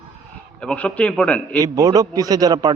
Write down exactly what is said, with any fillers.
এবং সবচেয়ে ইম্পর্টেন্ট এই বোর্ড অফ পিসে যারা